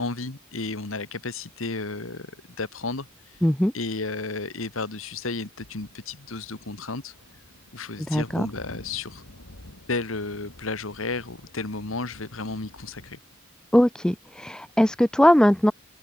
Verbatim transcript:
envie et on a la capacité, heu, d'apprendre Mmh mh. et heu et par-dessus ça, il y a peut-être une petite dose de contrainte où faut se dire: «Bon, D'accord. bah, sur telle, heu, plage horaire ou tel moment, je vais vraiment m'y consacrer». OK. Est-ce que toi maintenant